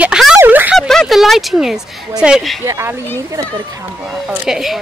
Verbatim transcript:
How? Look how bad the lighting is. Wait, so yeah, Ali, you need to get a better camera. Okay.